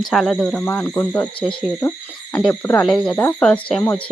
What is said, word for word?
చాలా దూరమా అనుకుంటూ వచ్చేసారు. అంటే ఎప్పుడు రాలేదు కదా, ఫస్ట్ టైం వచ్చి